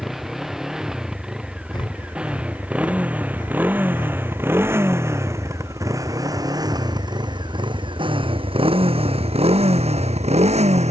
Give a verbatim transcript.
(no speech)